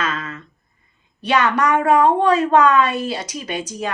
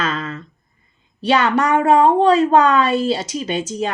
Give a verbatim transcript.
อย่ามาร้องโวยวายอธิบายจริย